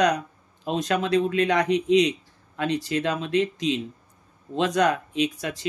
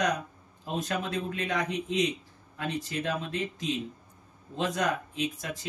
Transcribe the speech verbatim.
अंशामध्ये उरलेला आहे एक आणि छेदामध्ये तीन वजा एकचा छेद